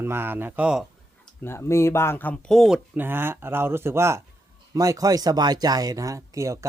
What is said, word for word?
มานะก็นะมีบางคำพูดนะฮะเรารู้สึกว่าไม่ค่อยสบายใจนะฮะเกี่ยวกับ